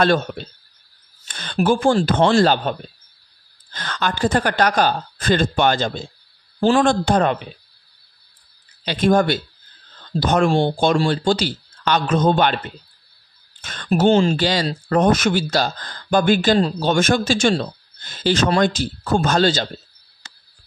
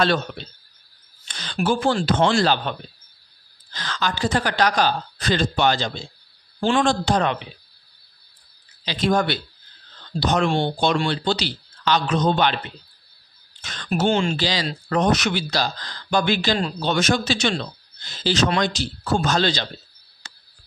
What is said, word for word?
ভালো হবে, গোপন ধন লাভ হবে, আটকে থাকা টাকা ফেরত পাওয়া যাবে, পুনরুদ্ধার হবে। একইভাবে ধর্ম কর্মের প্রতি আগ্রহ বাড়বে। গুণ জ্ঞান রহস্যবিদ্যা বা বিজ্ঞান গবেষকদের জন্য এই সময়টি খুব ভালো যাবে।